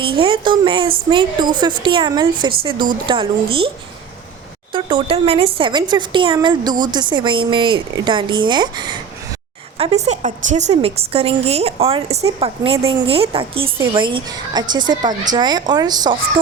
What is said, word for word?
है तो मैं इसमें टू फिफ्टी एम एल फिर से दूध डालूँगी। तो टोटल मैंने सेवन फिफ्टी एम एल दूध सेवई में डाली है। अब इसे अच्छे से मिक्स करेंगे और इसे पकने देंगे ताकि सेवई अच्छे से पक जाए और सॉफ्ट